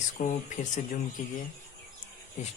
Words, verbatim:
इसको फिर से जूम कीजिए।